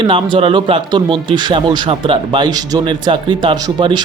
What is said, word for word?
নাম জড়ালো প্রাক্তন মন্ত্রী শ্যামল সাঁতরার। বাইশ জনের চাকরি তার সুপারিশ